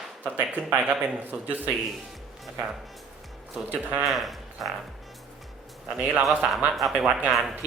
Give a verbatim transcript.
สเต็ปขึ้นไปก็เป็น ศูนย์จุดสี่ นะครับ ศูนย์จุดห้า ครับตอนนี้เราก็สามารถเอาไปวัดงานที่